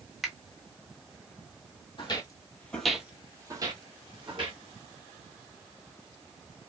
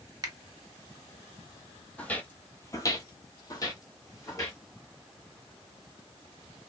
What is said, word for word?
(no speech)